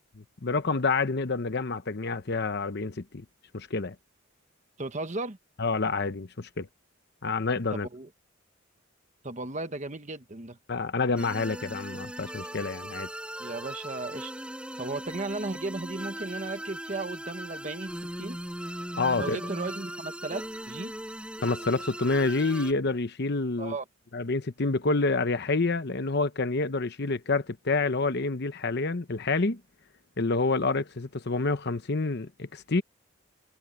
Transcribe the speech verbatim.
بالرقم ده عادي نقدر نجمع تجميعة فيها أربعين ستين، مش مشكلة يعني. انت بتهزر؟ اه لا عادي مش مشكلة. آه نقدر طب ن... وال- طب والله ده جميل جدا ده. لا انا اجمعها لك كده ما فيهاش مشكلة يعني عادي. يا باشا قشطة. طب هو التجميع اللي انا هجيبها دي ممكن ان انا اركب فيها قدام ال أربعين ستين؟ اه لو ت- جبت الرايزن خمسة آلاف جي. خمسة آلاف وستمية جي يقدر يشيل اه. أربعين ستين بكل اريحية، لان هو كان يقدر يشيل الكارت بتاعي اللي هو الاي ام دي حاليا الحالي، اللي هو الار اكس ستة سبعمية وخمسين اكس تي.